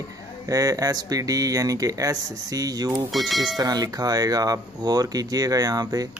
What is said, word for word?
S P D यानी कि S C you कुछ इस तरह लिखा आएगा, आप गौर कीजिएगा यहाँ पे।